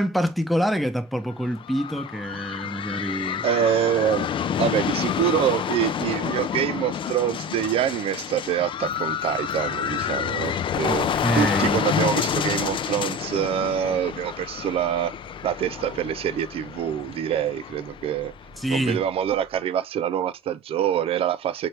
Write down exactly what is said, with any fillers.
in particolare che ti ha proprio colpito, che magari... Eh, vabbè, di sicuro il, il mio Game of Thrones degli anime è stato Attack on Titan, diciamo. Tutti quando abbiamo visto Game of Thrones uh, abbiamo perso la, la testa per le serie tivù, direi. Credo che sì. Non vedevamo l'ora che arrivasse la nuova stagione, era la fase